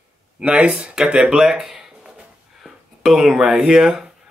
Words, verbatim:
Nice, got that black boom right here.